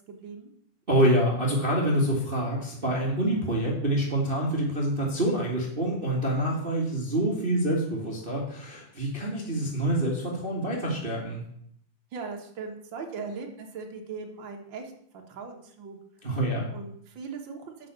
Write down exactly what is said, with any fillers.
Oh ja, also gerade wenn du so fragst, bei einem Uni-Projekt bin ich spontan für die Präsentation eingesprungen und danach war ich so viel selbstbewusster. Wie kann ich dieses neue Selbstvertrauen weiter stärken? Ja, das stimmt. Solche Erlebnisse, die geben einen echten Vertrauensschub. Oh ja. Und viele suchen sich